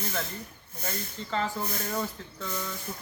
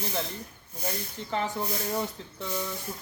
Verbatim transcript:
झाली गाईची कास वगैरे व्यवस्थित सुट